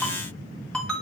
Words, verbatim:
(no speech)